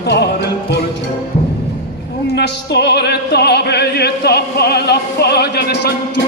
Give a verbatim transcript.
il porto una storetta belletta fa la faglia de San Giuliano.